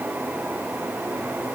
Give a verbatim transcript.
(no speech)